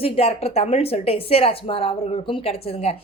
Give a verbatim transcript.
Music director தமிழ்னு சொல்லிட்டு S A Rajkumar அவர்களுக்கும் கிடைச்சதுங்க.